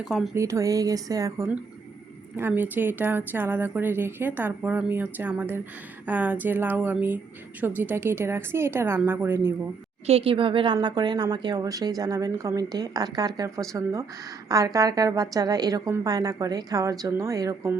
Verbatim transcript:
Complete হয়ে গেছে। এখন আমি হচ্ছে এটা হচ্ছে আলাদা করে রেখে তারপর আমি হচ্ছে আমাদের যে লাউ আমি সবজিটা কেটে রাখছি এটা রান্না করে নিব। কে কীভাবে রান্না করেন আমাকে অবশ্যই জানাবেন কমেন্টে, আর কার কার পছন্দ, আর কার কার বাচ্চারা এরকম বায়না করে খাওয়ার জন্য এরকম